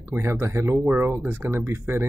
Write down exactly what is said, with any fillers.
We have the hello world that's going to be fed